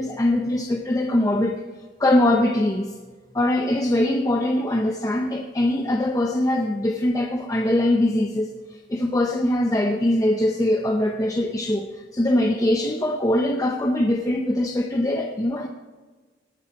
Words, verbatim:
and with respect to their comorbid comorbidities. All right, it is very important to understand if any other person has different type of underlying diseases. If a person has diabetes, let's just say, or blood pressure issue, so the medication for cold and cough could be different with respect to their, you know,